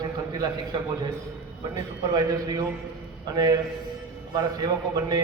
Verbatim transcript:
ખંતીલા શિક્ષકો છે, બંને સુપરવાઇઝરશ્રીઓ અને અમારા સેવકો બંને